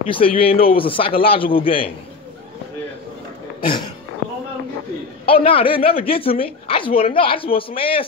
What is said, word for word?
You said you ain't know it was a psychological game. Yeah, something like that. So don't let them get to you. Oh, no, nah, they'll never get to me. I just want to know. I just want some answers.